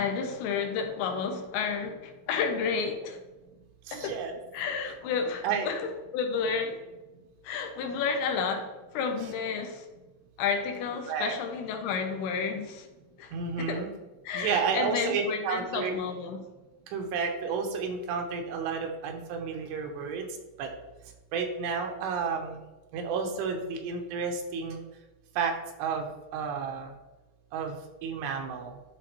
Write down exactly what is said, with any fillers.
I just learned that bubbles are are great. Yes. We've I we've learned we've learned a lot from this article, Right. especially the hard words Mm-hmm. Yeah, I and the also importance of encountered, bubbles. correct. We also encountered a lot of unfamiliar words, but right now, um, and also the interesting facts of uh, of a mammal.